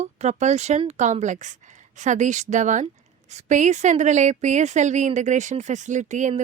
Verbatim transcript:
propulsion complex, Satheesh Dhawan, space സെന്ററിലെ P S L V integration facility എന്നിവ